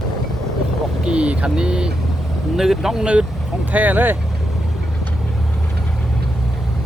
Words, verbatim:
ร็อกกี้คันนี้นืดน้องนืดของแท้เลย